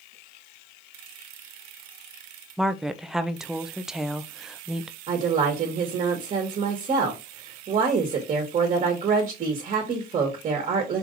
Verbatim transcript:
Margaret, having told her tale, leaned. I delight in his nonsense myself. Why is it, therefore, that I grudge these happy folk their artless